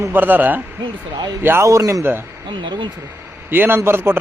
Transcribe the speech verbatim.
ಬರ್ದಾರ? ಯಾವ ಊರು ನಿಮ್ದು? ನಮ್ ನರಗುಂದ್ ಸರ್. ಏನಂತ ಬರ್ದು ಕೊಟ್ರ?